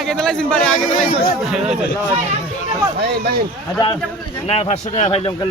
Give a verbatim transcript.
আগে দিলাইছেন পারে আগে দিলাইছেন ভাই ভাই না পাঁচশো টাকা ভাই লঙ্কা